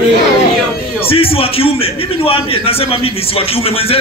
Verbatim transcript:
Sisi wa kiume, mimi niwaambie, nasema mimi si wa kiume mwenzetu.